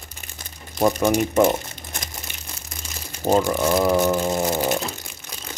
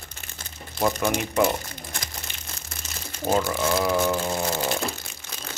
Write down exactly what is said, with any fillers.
foto nipple or uh,